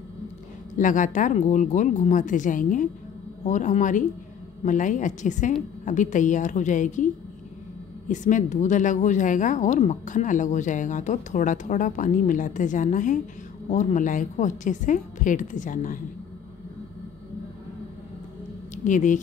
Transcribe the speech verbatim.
लगातार गोल गोल घुमाते जाएंगे और हमारी मलाई अच्छे से अभी तैयार हो जाएगी। इसमें दूध अलग हो जाएगा और मक्खन अलग हो जाएगा, तो थोड़ा थोड़ा पानी मिलाते जाना है और मलाई को अच्छे से फेंटते जाना है। ये देखिए